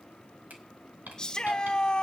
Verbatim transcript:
(no speech)